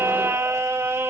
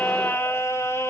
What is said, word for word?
(no speech)